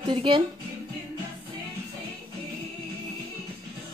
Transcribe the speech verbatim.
Do it again.